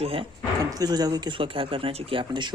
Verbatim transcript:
जो है कंफ्यूज हो जाओगे कि इसको क्या करना है, क्योंकि आपने